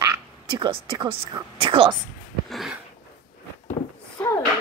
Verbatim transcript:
Ah, tickles, tickles, tickles. So.